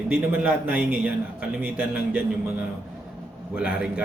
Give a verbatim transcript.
Hindi naman lahat nahingi yan. Kalimitan lang dyan yung mga wala rin